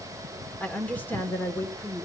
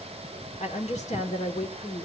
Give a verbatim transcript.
I understand that I wait for you